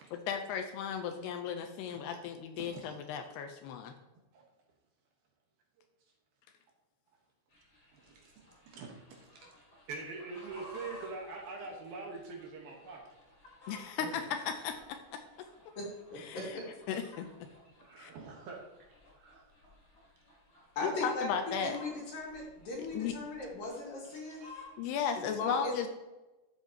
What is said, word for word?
But that first one was gambling a sin. I think we did cover that first one. It, it, it was a sin because I, I, I got some lottery tickets in my pocket. I we think talked about that. Didn't we determine? Didn't we determine it wasn't a sin? Yes, as, as long, long as. as